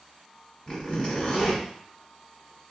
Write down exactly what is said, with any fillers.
(no speech)